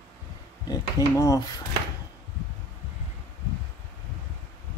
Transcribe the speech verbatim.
It came off.